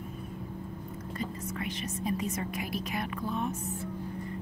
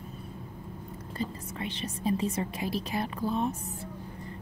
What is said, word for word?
Goodness gracious. And these are Katy Cat gloss.